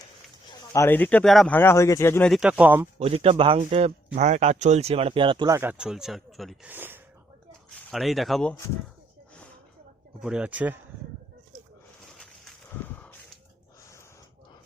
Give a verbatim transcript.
আর এদিকটা পেয়ারা ভাঙা হয়ে গেছে, এর জন্য এদিকটা কম, ওই দিকটা ভাঙতে ভাঙার কাজ চলছে, মানে পেয়ারা তোলার কাজ চলছে অ্যাকচুয়ালি। আর এই দেখাবো উপরে আছে